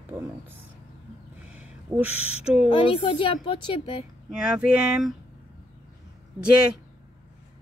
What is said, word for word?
Pomóc. Už tu... Oni chodia po tebe. Ja viem. Kde?